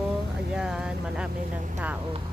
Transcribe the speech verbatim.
Ayan, marami ng tao.